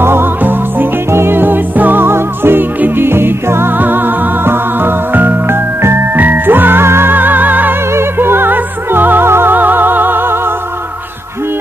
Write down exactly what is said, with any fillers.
Sing a new song, trick-a-dee-dong. Drive once more.